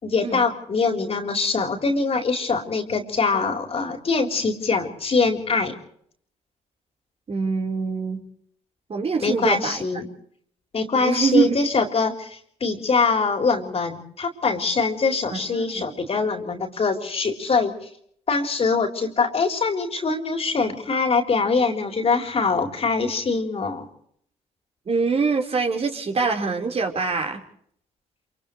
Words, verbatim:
也嗯倒没有你那么深。我对另外一首那个叫呃踮起脚尖爱，嗯，我没有没关听过吧？系，没关系，这首歌比较冷门，它本身这首是一首比较冷门的歌曲，所以当时我知道，诶，少年纯有选它来表演呢，我觉得好开心哦。嗯，所以你是期待了很久吧？